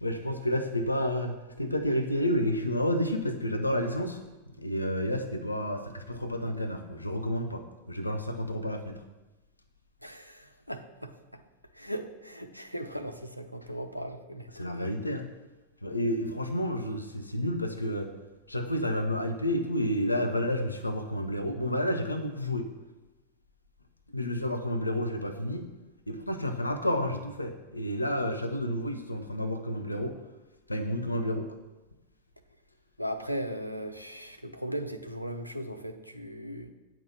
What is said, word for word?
Ouais, je pense que là, c'était pas, c'était pas terrible, terrible, et je suis vraiment déçu parce que j'adore la licence. Et, euh, et là, c'était pas, ça reste pas trop pas dans le canard. Je recommande pas. Je balance cinquante euros par la fenêtre. J'ai balancé cinquante euros par la fenêtre. C'est la réalité, hein. Et franchement, c'est nul parce que chaque fois ils arrivent à me hyper et tout. Et là, voilà, je me suis fait avoir comme un blaireau. Bon, voilà, j'ai quand même beaucoup joué. Mais je me suis fait avoir comme un blaireau, je l'ai pas fini. Et pourtant, je suis un impérator, hein, j'ai tout fait. Et là, Shadow de nouveau, ils sont en train d'avoir comme un blaireau. Enfin, ils montent comme un blaireau. Bah après, euh, le problème, c'est toujours la même chose en fait. Tu...